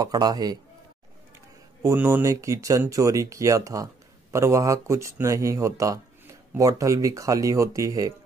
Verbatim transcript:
पकड़ा है। उन्होंने किचन चोरी किया था, पर वहाँ कुछ नहीं होता, बोतल भी खाली होती है।